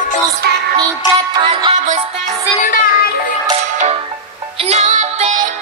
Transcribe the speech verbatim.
You stopped me dead while I was passing by. And now I